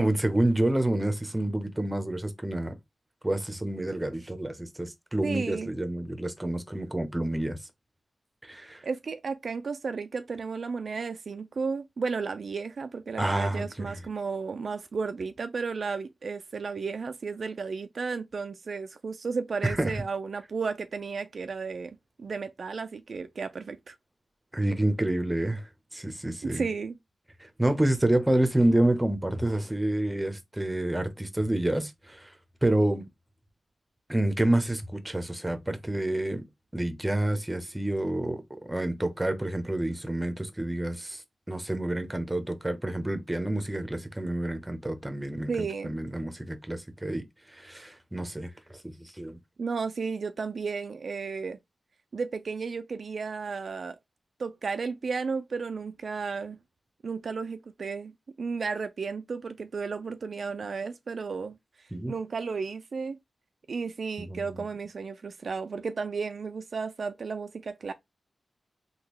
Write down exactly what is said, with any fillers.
Aunque según yo, las monedas sí son un poquito más gruesas que una púa, sí son muy delgaditas, las estas plumillas le Sí, llamo, yo las conozco como, como plumillas. es que acá en Costa Rica tenemos la moneda de cinco, bueno, la vieja, porque la nueva Ah, ya es ok. más como más gordita, pero la, vi- este, la vieja sí es delgadita, entonces justo se parece a una púa que tenía que era de, de metal, así que queda perfecto. Oye, qué increíble, ¿eh? Sí, sí, sí. Sí, No, pues estaría padre si un día me compartes así, este, artistas de jazz, pero mm, ¿qué más escuchas? O sea, aparte de, de jazz y así, o, o en tocar, por ejemplo, de instrumentos que digas, no sé, me hubiera encantado tocar, por ejemplo, el piano, música clásica, a mí me hubiera encantado también, me encanta sí. también la música clásica y no sé, sí, sí, sí. No, sí, yo también. Eh, de pequeña yo quería tocar el piano, pero nunca, nunca lo ejecuté. Me arrepiento porque tuve la oportunidad una vez, pero Ujú. nunca lo hice. Y sí, quedó como mi sueño frustrado, porque también me gusta bastante la música clásica.